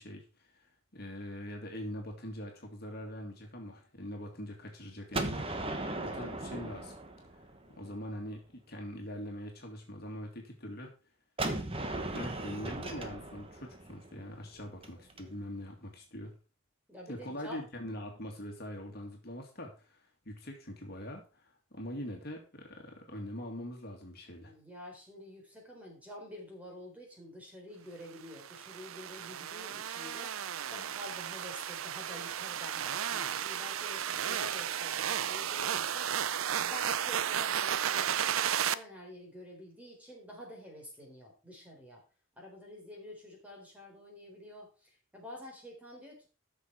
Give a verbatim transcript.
şey e, ya da eline batınca çok zarar vermeyecek ama eline batınca kaçıracak eline bir şey lazım. O zaman hani kendin ilerlemeye çalışmaz ama öteki türlü yani sonuç, çocuk sonuçta yani aşağı bakmak istiyor, bilmem ne yapmak istiyor. Ya de kolay cam... değil kendine atması vesaire, oradan zıplaması da yüksek çünkü bayağı. Ama yine de e, önlemi almamız lazım bir şeyle. Ya şimdi yüksek ama cam bir duvar olduğu için dışarıyı görebiliyor. Dışarıyı görebildiği için de daha fazla hevesli, daha da yukarıdan. Her yeri görebildiği için daha da hevesleniyor dışarıya. Arabadan izleyebiliyor, çocuklar dışarıda oynayabiliyor. Ya bazen şeytan diyor ki